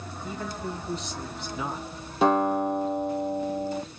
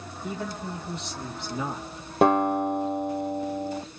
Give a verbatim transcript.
even he who sleeps not.